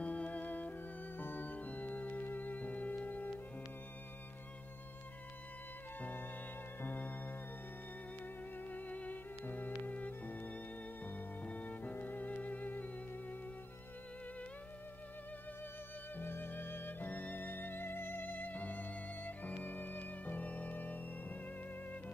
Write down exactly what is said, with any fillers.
(no speech)